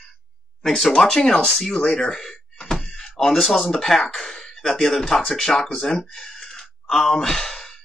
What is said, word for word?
Thanks for watching, and I'll see you later. Oh, and this wasn't the pack that the other Toxic Shock was in. Um...